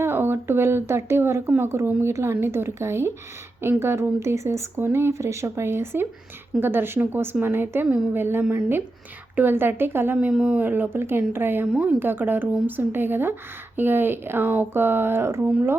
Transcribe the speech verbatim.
ఒక twelve thirty వరకు మాకు రూమ్ గిట్లా అన్నీ దొరికాయి. ఇంకా రూమ్ తీసేసుకొని ఫ్రెష్ అప్ అయ్యేసి ఇంకా దర్శనం కోసం అని అయితే మేము వెళ్ళామండి. ట్వెల్వ్ థర్టీకి అలా మేము లోపలికి ఎంటర్ అయ్యాము. ఇంకా అక్కడ రూమ్స్ ఉంటాయి కదా, ఇక ఒక రూమ్లో